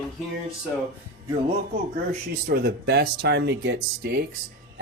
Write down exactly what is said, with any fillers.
here. So your local grocery store, the best time to get steaks